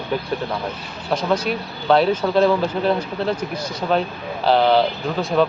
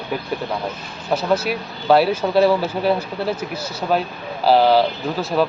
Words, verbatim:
Bed পেতে না হয়। পাশাপাশি বাইরের সরকারি এবং বেসরকারি হাসপাতালে চিকিৎসা সেবায় দ্রুত সেবা